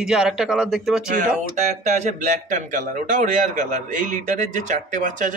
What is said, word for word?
এই যে আরেকটা কালার দেখতে পাচ্ছি, এটা ওটা একটা আছে ব্ল্যাক ট্যান কালার, ওটাও রেয়ার কালার। এই লিটারের যে চারটে বাচ্চা আছে